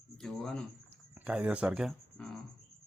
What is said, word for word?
જોવાનું કાયદેસર કે